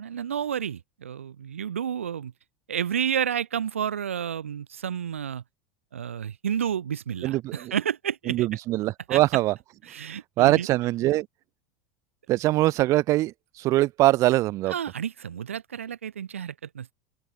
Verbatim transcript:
म्हणलं, "no worry a, you do every ear I come for a, सम अ, अ, हिंदू बिस्मिल्ला." हिंदू हिंदू बिस्मिल्ला. वाह! वाह! फारच छान. म्हणजे त्याच्यामुळं सगळं काही सुरळीत पार झालं समजा हां आपलं. आणि समुद्रात करायला काही त्यांची हरकत नसते.